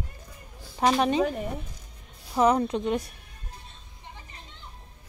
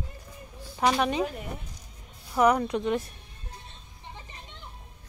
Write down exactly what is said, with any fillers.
ঠান্ডা নেই? হ্যাঁ এখন তো জোরেছে।